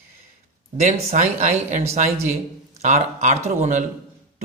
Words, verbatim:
then psi I and psi j are orthogonal